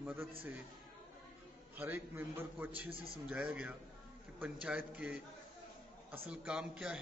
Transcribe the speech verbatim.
मदद से हर एक मेंबर को अच्छे से समझाया गया कि पंचायत के असल काम क्या है।